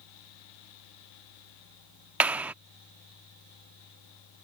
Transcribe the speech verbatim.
(no speech)